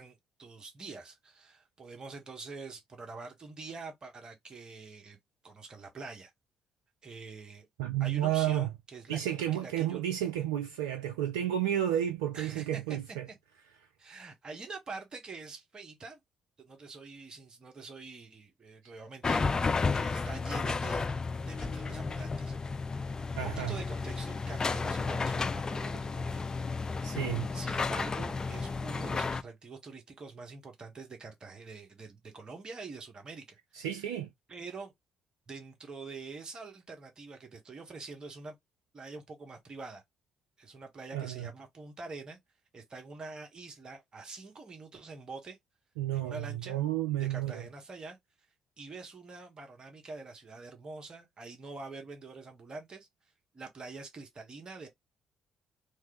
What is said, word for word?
tus días. Podemos entonces programarte un día para que conozcas la playa. Eh, hay una Ah, opción que es la dicen que, es muy- la que que es mu- yo... dicen que es muy fea, te juro. Tengo miedo de ir porque dicen que es muy fea. Hay una parte que es feita, no te soy, sin- no te soy, eh, te voy a mentir, porque está lleno de, de vendedores ambulantes. Un poquito Ajá, de contexto, Cartagena es una ciudad turística. sí. Sin embargo, es uno de los atractivos turísticos más importantes de Cartagena, de, de- de Colombia y de Sudamérica. Sí, sí. Pero dentro de esa alternativa que te estoy ofreciendo es una playa un poco más privada. Es una playa que se Ajá. llama Punta Arena. Está en una isla a cinco minutos en bote, en una No, lancha no, me de muero. Cartagena hasta allá, y ves una panorámica de la ciudad hermosa. Ahí no va a haber vendedores ambulantes. La playa es cristalina, de